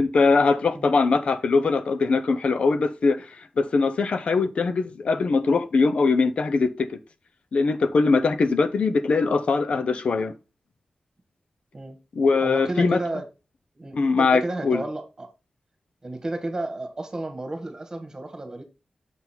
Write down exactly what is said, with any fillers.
انت هتروح طبعا متحف اللوفر، هتقضي هناك يوم حلو قوي، بس بس نصيحه حاول تحجز قبل ما تروح بيوم او يومين، تحجز التيكت، لان انت كل ما تحجز بدري بتلاقي الاسعار اهدى شويه. مم. هو كده وفي مثلا كده مم. كده معاك كده قول. هيتعلق، يعني كده كده اصلا لما اروح للاسف مش هروح على باريس.